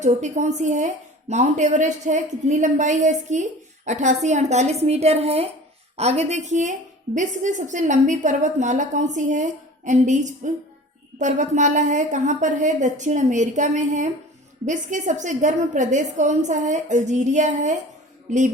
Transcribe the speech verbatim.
चोटी कौन सी है? माउंट एवरेस्ट है। कितनी लंबाई है इसकी? अट्ठासी अड़तालीस मीटर है। आगे देखिए, विश्व की सबसे लंबी पर्वतमाला कौन सी है? एंडीज पर्वतमाला है। कहाँ पर है? दक्षिण अमेरिका में है। विश्व के सबसे गर्म प्रदेश कौन सा है? अल्जीरिया है।